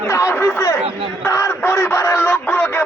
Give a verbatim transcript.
অফিসে তার পরিবারের লোকগুলোকে